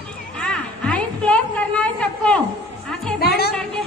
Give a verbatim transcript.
ice place करना है सबको, आंखें बंद करके